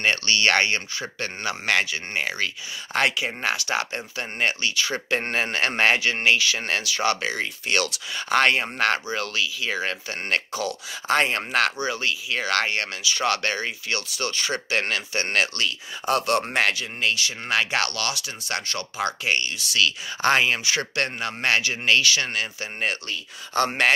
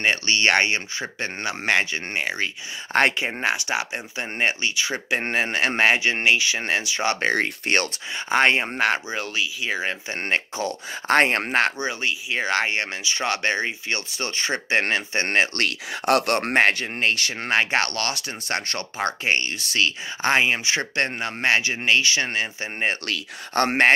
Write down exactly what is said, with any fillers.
Infinitely, I am tripping imaginary. I cannot stop infinitely tripping in imagination and strawberry fields. I am not really here in Finical. I am not really here. I am in strawberry fields, still tripping infinitely of imagination. I got lost in Central Park, can't you see? I am tripping imagination infinitely. Imagine